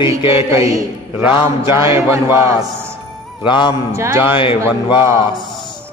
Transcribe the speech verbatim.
कैकेयी राम जाए वनवास, राम जाए वनवास।